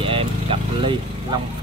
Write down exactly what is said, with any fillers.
em cặp ly long